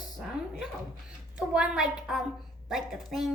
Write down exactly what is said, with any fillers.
some, no, the one like um like the thing